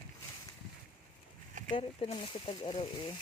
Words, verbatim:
Pero ito naman sa Tag-Araw eh.